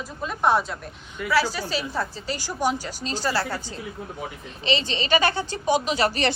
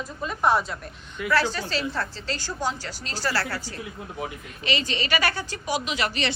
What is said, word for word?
করলে পাওয়া যাবে। প্রাইসটা সেম থাকছে তেইশশো পঞ্চাশ। নেক্সটটা দেখাচ্ছি, এই যে এটা দেখাচ্ছি পদ্মজা ভিউয়ার্স,